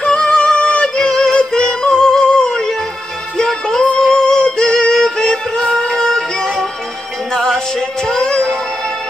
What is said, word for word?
Konie ty moje, jagody wyprawią nasze czas.